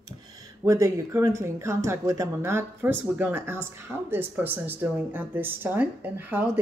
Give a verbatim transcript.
whether you're currently in contact with them or not. First, we're going to ask how this person is doing at this time and how they